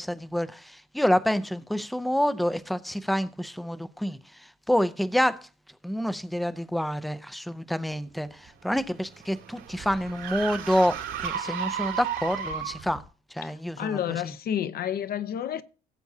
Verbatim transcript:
di quello. Io la penso in questo modo e fa, si fa in questo modo qui. Poi che gli altri, uno si deve adeguare assolutamente, però non è che perché tutti fanno in un modo, se non sono d'accordo non si fa. Cioè, io sono allora così. Sì, hai ragione